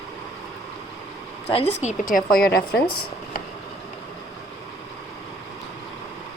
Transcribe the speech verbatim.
So I'll just keep it here for your reference.